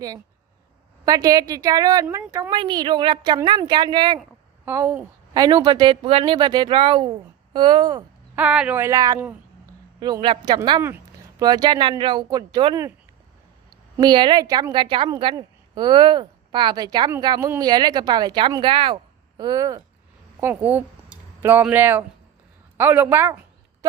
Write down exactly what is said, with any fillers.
เองประเทศที่เจริญมันต้องไม่มีโรงรับจำนำจานแดงเอาไอ้นู่นประเทศเปื่อนนี่ประเทศเราเออห้าร้อยล้านโรงรับจำนำเพราะฉะนั้นเราคนจนมีอะไรจำก็จำกันเออป้าไปจำก็มึงมีอะไรก็ป้าไปจำก็เออของกูปลอมแล้วเอาลูกเบ้า